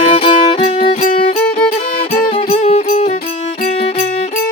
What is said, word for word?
(no speech)